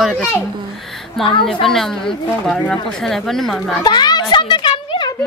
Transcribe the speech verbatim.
गरेको छौँ। मम्मीले पनि घरमा कसैलाई पनि मन भएको